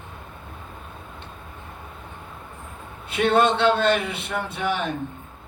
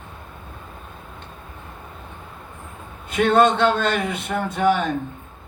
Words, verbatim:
She woke up after some time.